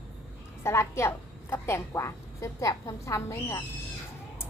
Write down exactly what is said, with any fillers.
สลัดแก้วกับแตงกวาแซ่บๆช้ำๆเลยเนี่ย